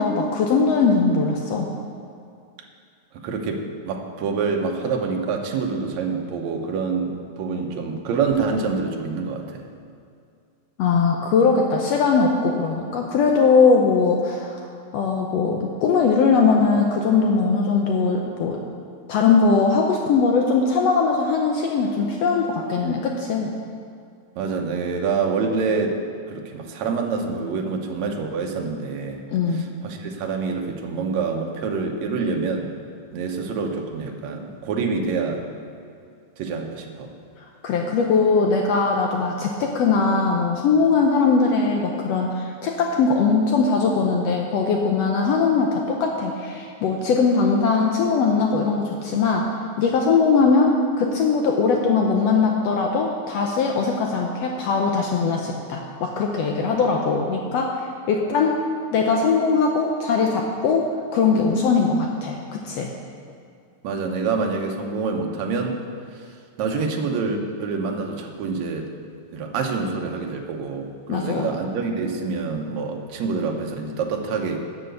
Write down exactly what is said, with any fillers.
나 그 정도였는지 몰랐어. 그렇게 막 부업을 막 하다 보니까 친구들도 잘 못 보고 그런 부분이 좀 그런 단점들이 좀 있는 것 같아. 아, 그러겠다. 시간이 없고 그러니까. 그래도 뭐, 어, 뭐, 꿈을 이루려면은 그 정도는 어느 정도 뭐, 다른 거 하고 싶은 거를 좀 참아가면서 하는 시기는 좀 필요한 것 같겠네. 그치? 맞아, 내가 원래 그렇게 막 사람 만나서 놀고 이런 건 정말 좋아했었는데 음. 확실히 사람이 이렇게 좀 뭔가 목표를 이루려면 내 스스로 조금 약간 고립이 돼야 되지 않을까 싶어. 그래. 그리고 내가, 나도 막 재테크나 뭐 성공한 사람들의 막 그런 책 같은 거 엄청 자주 보는데, 거기 보면은 하는 말 다 똑같아. 뭐 지금 당장 친구 만나고 이런 거 좋지만, 네가 성공하면 그 친구들 오랫동안 못 만났더라도 다시 어색하지 않게 바로 다시 만날 수 있다. 막 그렇게 얘기를 하더라고. 그러니까 일단 내가 성공하고 자리 잡고 그런 게 우선인 것 같아. 그치? 맞아, 내가 만약에 성공을 못하면 나중에 친구들을 만나도 자꾸 이제 이런 아쉬운 소리를 하게 될 거고, 그래서 내가 맞아. 안정이 돼 있으면 뭐 친구들 앞에서 이제 떳떳하게